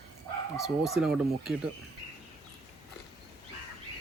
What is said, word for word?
സോസിലങ്ങോട്ട് മുക്കിയിട്ട്